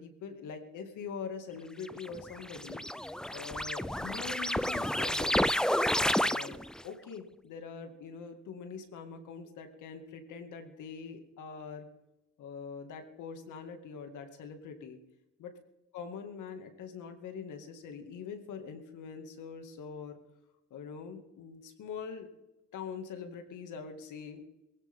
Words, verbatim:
people, like if you are a celebrity or somebody, uh, okay, there are, you know, too many spam accounts that can pretend that they are uh, that personality or that celebrity. But common man, it is not very necessary, even for influencers or, you know, small town celebrities, I would say.